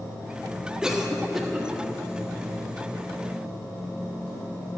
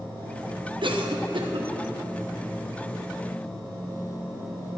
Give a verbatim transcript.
(no speech)